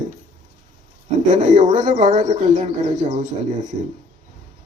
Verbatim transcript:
आणि त्यांना एवढं जर भागाचं कल्याण करायची हौस आली असेल